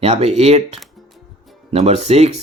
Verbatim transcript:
यहाँ पे eight, number six,